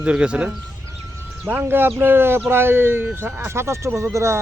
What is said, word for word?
দূর গেছে না ভাঙ্গা আপনার প্রায় সাতাশশো বছর ধরে